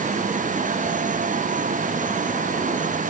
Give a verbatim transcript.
(no speech)